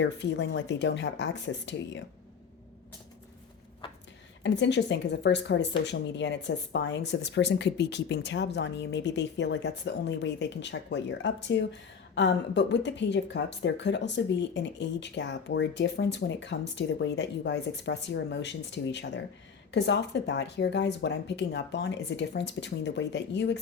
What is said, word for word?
They're feeling like they don't have access to you. And it's interesting because the first card is social media and it says spying. So this person could be keeping tabs on you. Maybe they feel like that's the only way they can check what you're up to. Um, but with the Page of Cups, there could also be an age gap or a difference when it comes to the way that you guys express your emotions to each other. Because off the bat here, guys, what I'm picking up on is a difference between the way that you express